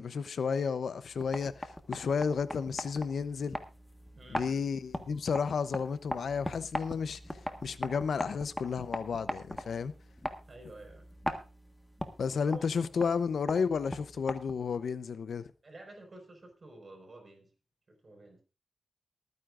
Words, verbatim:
بشوف شويه واوقف شويه وشويه لغايه لما السيزون ينزل. دي دي بصراحه ظلمته معايا، وحاسس ان انا مش مش مجمع الاحداث كلها مع بعض يعني، فاهم؟ ايوه ايوه. بس هل انت شفته بقى من قريب ولا شفته برضه وهو بينزل وكده؟ لا باتل كول سول شفته وهو بينزل، شفته وهو بينزل.